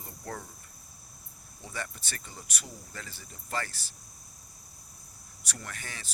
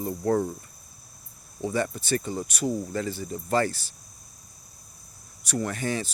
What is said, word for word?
word or that particular tool that is a device to enhance